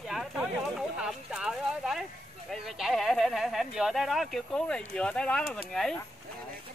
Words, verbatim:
Dạ tối giờ ngủ thầm trời ơi đấy. Mày chạy hẹn hẹn hẹn vừa tới đó kêu cứu này vừa tới đó mà mình nghỉ.